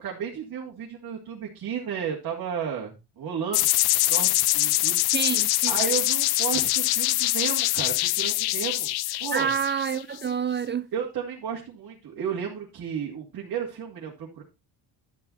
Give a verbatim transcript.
acabei de ver um vídeo no YouTube aqui, né? Eu tava rolando cortes no YouTube. Sim, sim. Aí eu vi um corte do filme de Nemo, cara. Procurando Nemo. Pô, ah, eu adoro. Eu também gosto muito. Eu lembro que o primeiro filme, né? Eu procurei